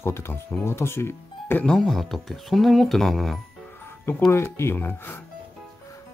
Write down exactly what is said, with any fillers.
使ってたんですね。私、え、何枚あったっけ？そんなに持ってないよね。これいいよね。